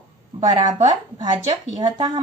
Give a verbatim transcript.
बराबर भाजक। यह था